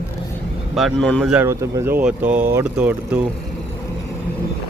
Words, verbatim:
બહારનો નજારો તમે જુઓ તો અડધો અડધું